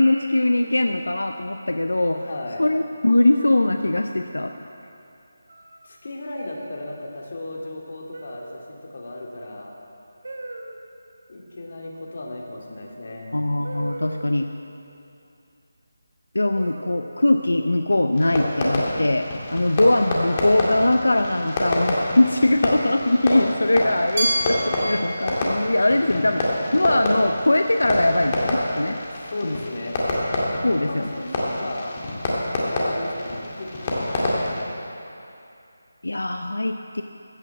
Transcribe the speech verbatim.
の地球に行けんのかなと思ったけど、はい、それ無理そうな気がしてきた。月ぐらいだったらなんか多少情報とか写真とかがあるからいけないことはないかもしれないですね。ああ、確かに。いや、もうこう空気向こうないって言って、もうドアの向こう側からなんか違うそれがある。あれですね、多分ドアを超えてからがやばいんですね。そうですね。そうですね。いやー、入って